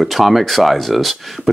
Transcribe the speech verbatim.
atomic sizes, but